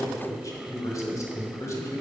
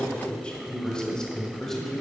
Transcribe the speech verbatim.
He was persecuted